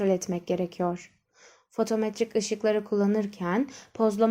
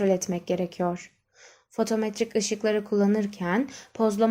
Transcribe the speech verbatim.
etmek gerekiyor. Fotometrik ışıkları kullanırken pozlama